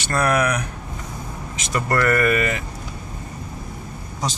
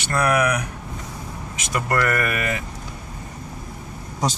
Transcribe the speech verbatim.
Чтобы